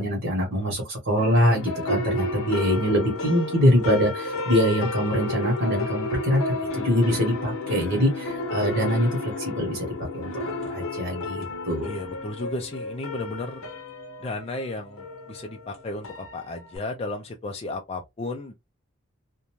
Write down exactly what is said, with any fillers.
nanti anak mau masuk sekolah gitu kan, ternyata biayanya lebih tinggi daripada biaya yang kamu rencanakan dan kamu perkirakan, itu juga bisa dipakai. Jadi, eee, dananya itu fleksibel, bisa dipakai untuk apa aja gitu. Iya betul juga sih, ini benar-benar dana yang bisa dipakai untuk apa aja, dalam situasi apapun,